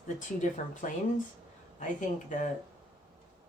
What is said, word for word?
the two different planes. I think that